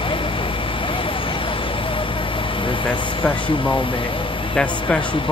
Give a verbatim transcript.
There's that special moment, that special